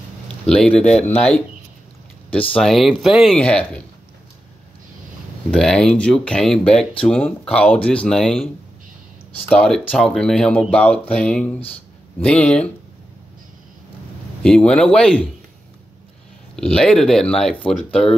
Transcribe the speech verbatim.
Later that night, the same thing happened. The angel came back to him, called his name, started talking to him about things. Then he went away. Later that night for the third